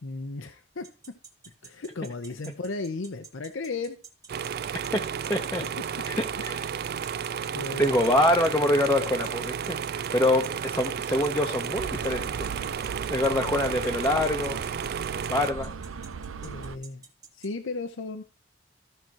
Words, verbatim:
Como dicen por ahí, ver para creer. Tengo barba como Ricardo Arjona, pero son, según yo son muy diferentes. Ricardo Arjona de pelo largo, barba. Eh, sí, pero son